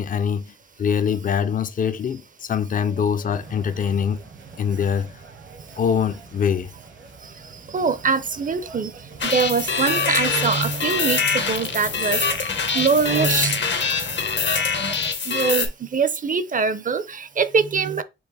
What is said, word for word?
Any really bad ones lately? Sometimes those are entertaining in their own way. Oh, absolutely. There was one I saw a few weeks ago that was glorious, gloriously terrible. It became